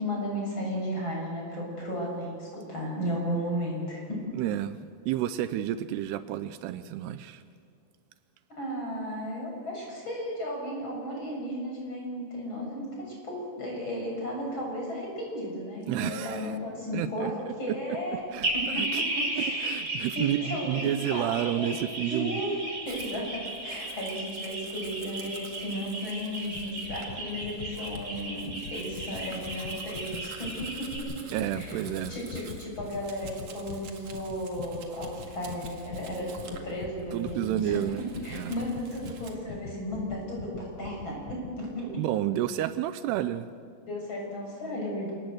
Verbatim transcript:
Manda mensagem de rádio, né, pro, pro além escutar em algum momento. É. E você acredita que eles já podem estar entre nós? Ah, eu acho que se de alguém, algum alienígena estiver entre nós, ele tá, tipo, ele tá talvez arrependido, né? Ele pode se impor, porque me, me exilaram nesse fim de mundo. Exato. Aí a gente vai descobrir também que não tem aqueles eles são eles são é, pois é. Tipo, tipo a galera que falou do Austrália, era tudo preso. Tudo prisioneiro, né? Manda tudo pra Austrália, assim, manda tudo pra terra. Bom, deu certo na Austrália. Deu certo na Austrália, é verdade.